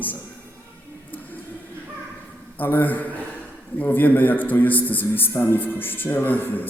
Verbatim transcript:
Ale no, wiemy, jak to jest z listami w Kościele.